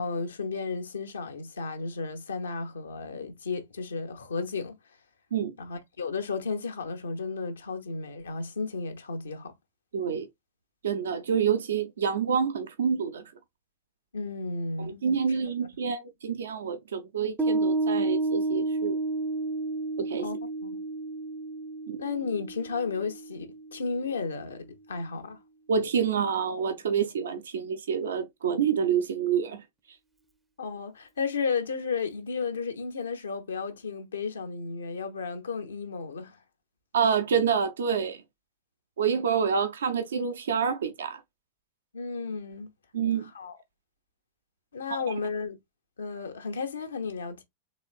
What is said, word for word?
呃，顺便欣赏一下就是塞纳河街就是河景。嗯。然后有的时候天气好的时候真的超级美，然后心情也超级好。对，真的，就是尤其阳光很充足的时候。嗯，今天这是的。一天今天我整个一天都在自习室，不开哦。心。嗯。那你平常有没有喜听音乐的爱好啊？我听啊，我特别喜欢听一些个国内的流行歌儿。哦，但是就是一定就是阴天的时候不要听悲伤的音乐，要不然更 emo 了。啊，真的，对。我一会儿我要看个纪录片儿回家。嗯，嗯。好。那我们，呃，很开心和你聊天。